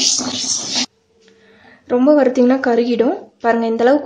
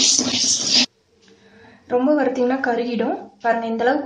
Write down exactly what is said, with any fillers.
ரொம்ப வறுத்தீங்கன்னா கருகிடும். பாருங்க இந்த அளவுக்கு